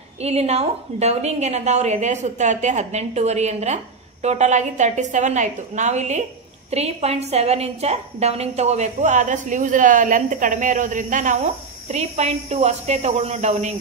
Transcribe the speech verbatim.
ಇಲ್ಲಿ ನಾವು ಡೌನಿಂಗ್ ಏನದ ಅವ್ರ ಎದೆ ಸುತ್ತಳತೆ ಹದಿನೆಂಟೂವರೆ ಅಂದ್ರ ಟೋಟಲ್ ಆಗಿ ತರ್ಟಿ ಸೆವೆನ್ ಆಯ್ತು. ನಾವಿಲ್ಲಿ ತ್ರೀ ಪಾಯಿಂಟ್ ಸೆವೆನ್ ಇಂಚ ಡೌನಿಂಗ್ ತಗೋಬೇಕು. ಆದ್ರೆ ಸ್ಲೀವ್ಸ್ ಲೆಂತ್ ಕಡಿಮೆ ಇರೋದ್ರಿಂದ ನಾವು ತ್ರೀ ಪಾಯಿಂಟ್ ಟೂ ಅಷ್ಟೇ ತಗೊಳ್ಳೋಣ ಡೌನಿಂಗ್.